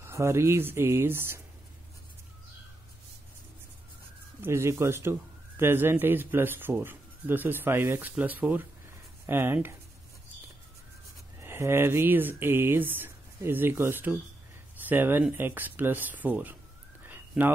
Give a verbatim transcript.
Hari's age is equals to present age plus four. This is five x plus four, and Harry's age is equals to seven x plus four. Now